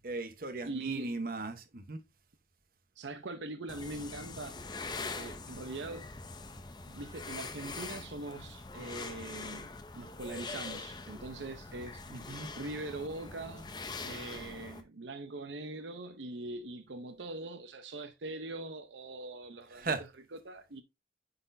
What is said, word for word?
eh, historias y, mínimas. Uh-huh. ¿Sabes cuál película a mí me encanta? Eh, en realidad, viste, en Argentina somos, eh, nos polarizamos, entonces es River o Boca, eh, blanco o negro, y, y como todo, o sea, Soda Stereo o los Redonditos Ricota, y